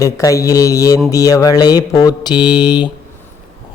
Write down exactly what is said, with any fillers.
கையில் ஏந்தியவளே போற்றி.